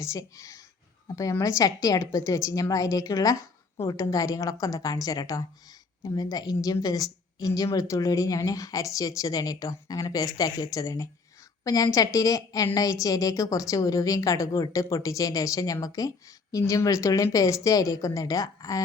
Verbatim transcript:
വെച്ച്. അപ്പോൾ നമ്മൾ ചട്ടി അടുപ്പത്ത് വെച്ച് നമ്മൾ അതിലേക്കുള്ള കൂട്ടും കാര്യങ്ങളൊക്കെ ഒന്ന് കാണിച്ചു തരാം കേട്ടോ. നമ്മൾ എന്താ ഇഞ്ചിയും പേസ്റ്റ് ഇഞ്ചിയും വെളുത്തുള്ളിയും ഞാൻ അരച്ച് വെച്ചതാണ് കേട്ടോ, അങ്ങനെ പേസ്റ്റാക്കി വെച്ചതാണ്. അപ്പോൾ ഞാൻ ചട്ടിയിൽ എണ്ണ ഒഴിച്ച് അതിലേക്ക് കുറച്ച് ഉലുവയും കടുകും ഇട്ട് പൊട്ടിച്ചതിന് ശേഷം നമുക്ക് ഇഞ്ചിയും വെളുത്തുള്ളിയും പേസ്റ്റ് അതിലേക്കൊന്ന് ഇടുക.